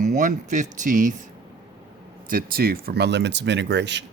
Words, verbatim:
one fifteenth to two for my limits of integration.